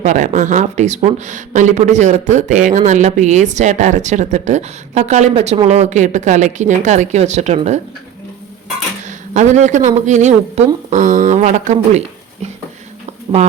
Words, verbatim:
പറയാം. Half teaspoon മല്ലിപ്പൊടി ചേർത്ത് തേങ്ങ നല്ല പേസ്റ്റായിട്ട് അരച്ചെടുത്തിട്ട് തക്കാളിയും പച്ചമുളകൊക്കെ ഇട്ട് കലക്കി ഞാൻ കറിക്ക് വെച്ചിട്ടുണ്ട്. അതിലേക്ക് നമുക്ക് ഇനി ഉപ്പും വടക്കൻ പുളി